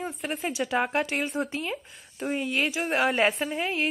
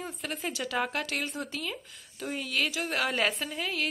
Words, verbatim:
उस तरह से जटाका टेल्स होती हैं। तो ये जो लेसन है ये